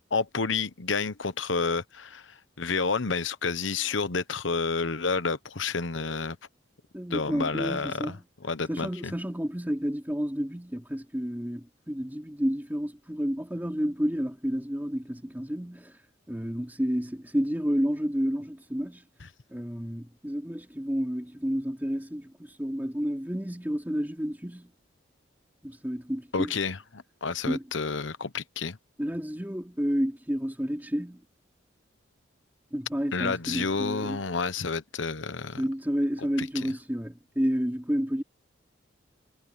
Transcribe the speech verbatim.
Empoli gagne contre euh, Vérone, bah, ils sont quasi sûrs d'être euh, là la prochaine, euh, D'être dans, bah, maintenu, c'est ça. la... ouais, d'être Sachant, que- maintenu. sachant qu'en plus, avec la différence de but, il y a presque il y a plus de dix buts de différence pour, en faveur du Empoli, alors que l'As Vérone est classé quinzième. Euh, donc c'est c'est- c'est dire euh, l'enjeu de, l'enjeu de ce match. Euh, les autres matchs qui vont, euh, qui vont nous intéresser, du coup, sont, bah, on a Venise qui reçoit la Juventus, donc ça va être compliqué. Ok, ouais, ça va être euh, compliqué. Lazio euh, qui reçoit Lecce. Donc pareil, ça risque Lazio, d'être euh, ouais, ça va être euh, ça va, ça va être dur compliqué. aussi, ouais. Et euh, du coup, Empoli